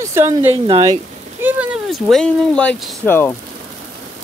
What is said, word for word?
Sunday night, even if it's raining like so.